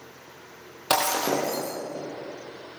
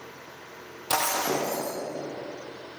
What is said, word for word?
(no speech)